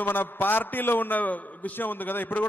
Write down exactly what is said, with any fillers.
మన పార్టీలో ఉన్న విషయం ఉంది కదా ఇప్పుడు